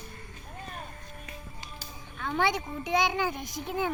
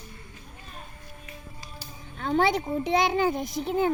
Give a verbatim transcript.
അവന്മാര് കൂട്ടുകാരനെ രക്ഷിക്കുന്ന